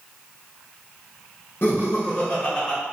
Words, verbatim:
(no speech)